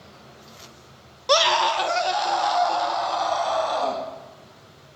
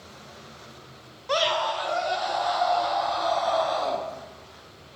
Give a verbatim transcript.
(no speech)